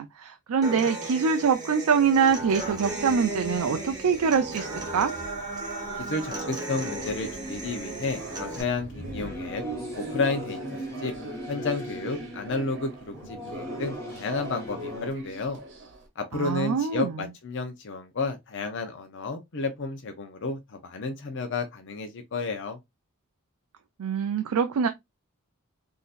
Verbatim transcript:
그런데 기술 접근성이나 데이터 격차 문제는 어떻게 해결할 수 있을까? 기술 접근성 문제를 줄이기 위해 다양한 기기용 앱, 오프라인 데이터 수집, 현장 교육, 아날로그 기록지 비행 등 다양한 방법이 활용돼요. 앞으로는 지역 아, 맞춤형 지원과 다양한 언어, 플랫폼 제공으로 더 많은 참여가 가능해질 거예요. 음, 그렇구나.